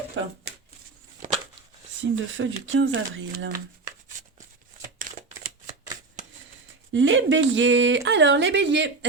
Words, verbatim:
Enfin, signe de feu du quinze avril. Les béliers. Alors, les béliers,